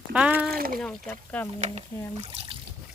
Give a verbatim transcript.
ป้าพี่น้องจับกำแคม